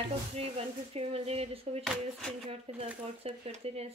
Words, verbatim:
For free one fifty में मिल जाएगा। जिसको भी चाहिए स्क्रीनशॉट के साथ व्हाट्सएप करते रहें।